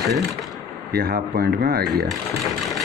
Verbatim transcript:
से ये half point में आ गया।